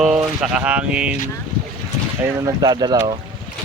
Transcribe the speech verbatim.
Sa kahangin. Ayun ang nagdadala oh.